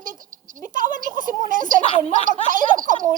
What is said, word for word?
Bitawan mo kasi muna yung cellphone mo. Magpainom ka muna.